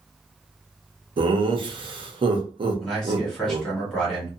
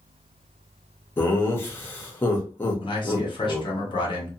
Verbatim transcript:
When I see a fresh drummer brought in,